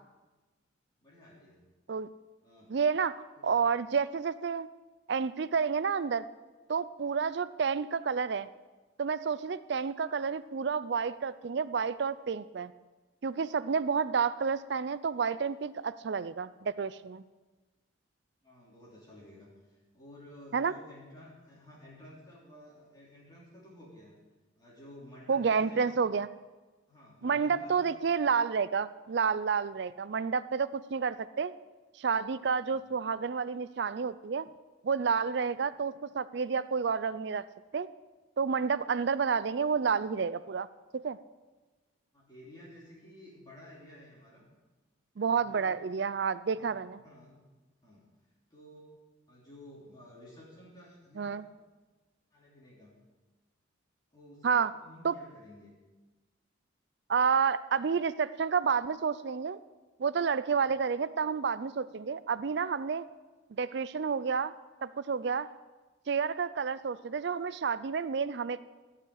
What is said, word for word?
तो ये ना, और जैसे जैसे एंट्री करेंगे ना अंदर, तो पूरा जो टेंट का कलर है, तो मैं सोच रही थी टेंट का कलर भी पूरा व्हाइट रखेंगे, व्हाइट और पिंक में, क्योंकि सबने बहुत डार्क कलर्स पहने हैं, तो व्हाइट एंड पिंक अच्छा लगेगा डेकोरेशन में। है ना। जो एंट्रा हाँ, एंट्रेंस का एंट्रेंस का तो हो गया। अ, जो हो मंडप गया, है एंट्रेंस हो गया। हाँ, मंडप मंडप का तो देखिए लाल रहेगा, लाल लाल रहेगा, मंडप में तो कुछ नहीं कर सकते। शादी का जो सुहागन वाली निशानी होती है, वो लाल रहेगा, तो उसको सफेद या कोई और रंग नहीं रख सकते। तो मंडप अंदर बना देंगे, वो लाल ही रहेगा पूरा। ठीक है। हाँ, एरिया जैसे कि बड़ा एरिया है हमारा। बहुत तो बड़ा एरिया, हाँ देखा मैंने। हाँ हाँ, तो अ, जो रिसेप्शन का है हम्म। खाने पीने का, तो उसके हाँ में तो क्या करेंगे? आ, अभी रिसेप्शन का बाद में सोच लेंगे, वो तो लड़के वाले करेंगे, तब हम बाद में सोचेंगे। अभी ना हमने डेकोरेशन हो गया, सब कुछ हो गया, चेयर का कलर सोच रहे थे, जो हमें शादी में मेन हमें